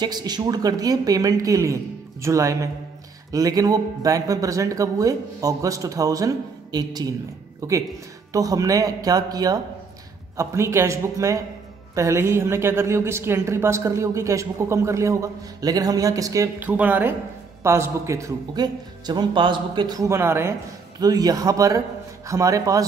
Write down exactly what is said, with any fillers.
Checks issued कर दिए payment के लिए जुलाई में, लेकिन वो बैंक में प्रेजेंट कब हुए? अगस्त दो हज़ार अठारह में। ओके, तो हमने क्या किया, अपनी कैश बुक में पहले ही हमने क्या कर लिया होगी, इसकी एंट्री पास कर ली होगी, कैश बुक को कम कर लिया होगा, लेकिन हम यहाँ किसके थ्रू बना रहे हैं? पासबुक के थ्रू। ओके, जब हम पासबुक के थ्रू बना रहे हैं तो यहाँ पर हमारे पास